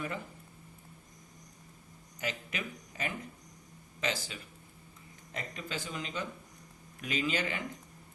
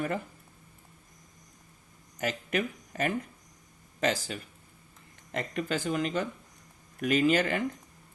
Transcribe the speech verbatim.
मेरा active and passive. Active passive होने के बाद लीनियर एंड